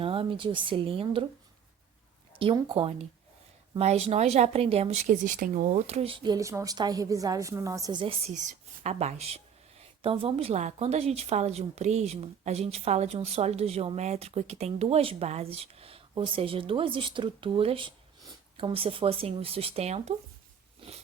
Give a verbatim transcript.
pirâmide, o cilindro e um cone. Mas nós já aprendemos que existem outros e eles vão estar revisados no nosso exercício, abaixo. Então, vamos lá. Quando a gente fala de um prisma, a gente fala de um sólido geométrico que tem duas bases, ou seja, duas estruturas, como se fossem o sustento,